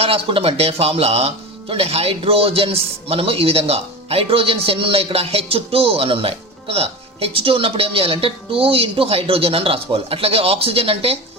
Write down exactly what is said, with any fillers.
రాసుకుంటామంటే formula చూడండి, hydrogens మనము ఈ విధంగా హైడ్రోజన్స్ ఎన్ని ఉన్నాయి ఇక్కడ, హెచ్ టూ అని ఉన్నాయి కదా. హెచ్ టూ ఉన్నప్పుడు ఏం చేయాలంటే టూ ఇంటూ హైడ్రోజన్ అని రాసుకోవాలి. అట్లాగే ఆక్సిజన్ అంటే